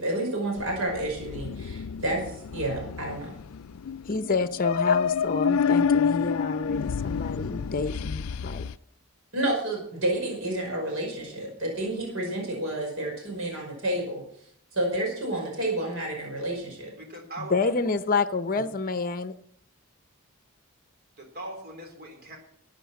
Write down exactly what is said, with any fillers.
At least the ones where I drive the S U V. That's, yeah, I don't know. He's at your house, so I'm thinking he already somebody dating. Like, no, so dating isn't a relationship. The thing he presented was there are two men on the table. So if there's two on the table, I'm not in a relationship. Because I dating is like a resume, ain't it? The thoughtfulness wouldn't count.